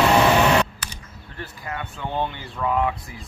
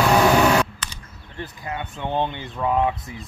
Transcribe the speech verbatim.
They're just cast along these rocks, these